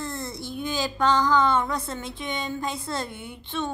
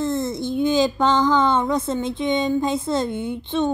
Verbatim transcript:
一月八号，罗斯美娟拍摄于驻